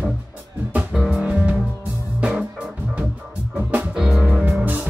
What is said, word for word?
(no speech)